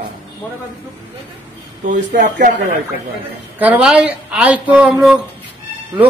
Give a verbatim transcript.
तो इस पे आप क्या कार्रवाई करवाएंगे? कार्रवाई आज तो हम लोग लोग